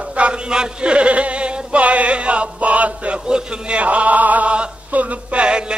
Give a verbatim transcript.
करना शेर बाए अब्बास हुस्न निहार सुन पहले